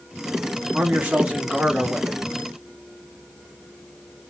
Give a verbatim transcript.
Arm yourselves and guard our way.